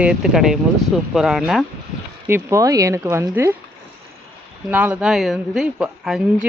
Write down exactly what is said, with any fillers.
சேர்த்து கடையும் போது சூப்பரான. இப்போது எனக்கு வந்து நாலு தான் இருந்தது, இப்போ அஞ்சு